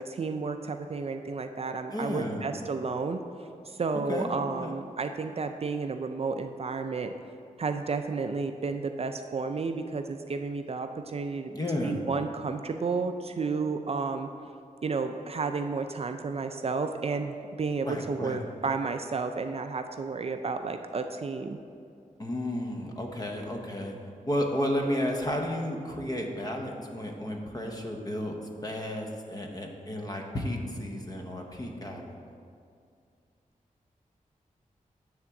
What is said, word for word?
teamwork type of thing or anything like that. I'm I work Mm. best alone. So, Okay. um, I think that being in a remote environment has definitely been the best for me because it's given me the opportunity to to be, Yeah. one, comfortable, two, um, you know, having more time for myself, and being able Right, to work right. by myself and not have to worry about, like, a team. Mm, okay, okay. Well well, let me ask, how do you create balance when when pressure builds fast in in in, like, peak season or peak hour?